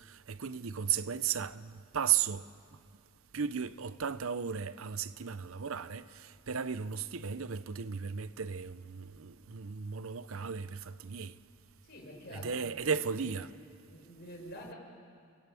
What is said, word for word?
e quindi di conseguenza passo più di ottanta ore alla settimana a lavorare per avere uno stipendio per potermi permettere un, un monolocale per fatti miei. Sì, ed, è, ed è follia.